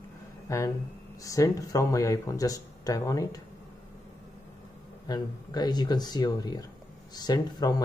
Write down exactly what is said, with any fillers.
and sent from my iPhone. Just tap on it, and guys, you can see over here, sent from my